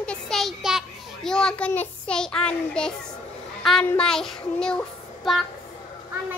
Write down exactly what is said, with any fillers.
to say that you are gonna say on this, on my new box, on my